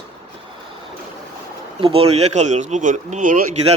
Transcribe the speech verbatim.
Bu boruyu yakalıyoruz. Bu boru, bu boru gider